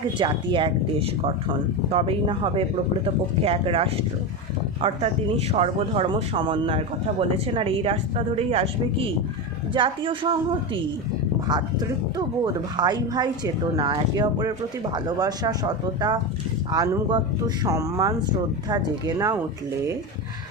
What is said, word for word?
এক জাতি এক দেশ গঠন, তবেই না হবে প্রকৃতপক্ষে এক রাষ্ট্র। অর্থাৎ তিনি সর্বধর্ম সমন্বয়ের কথা বলেছেন। আর এই রাস্তা ধরেই আসবে কি জাতীয় সংহতি, ভ্রাতৃত্ববোধ, ভাই ভাই চেতনা, একে অপরের প্রতি ভালোবাসা, সততা, আনুগত্য, সম্মান, শ্রদ্ধা জেগে না উঠলে